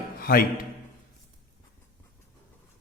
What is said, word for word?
height.